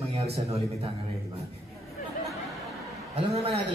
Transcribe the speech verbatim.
Nangyari sa Noli Me Tangere, di ba? Alam naman natin